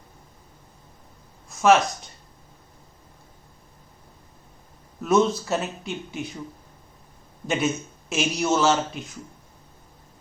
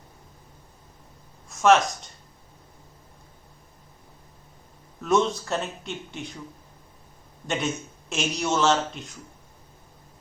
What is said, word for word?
First, loose connective tissue, that is areolar tissue.